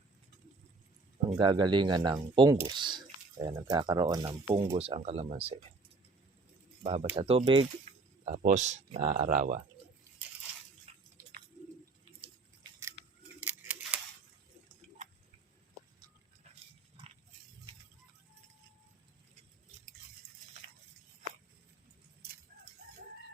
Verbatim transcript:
ang gagalingan ng fungus. Kaya nagkakaroon ng fungus ang kalamansi. Babad sa tubig, tapos naaarawan.